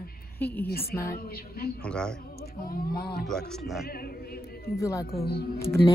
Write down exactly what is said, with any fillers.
He eats snack. Okay. Oh my. You be like a snack. You be like a banana.